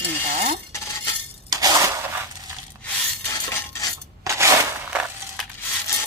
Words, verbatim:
넣겠습니다.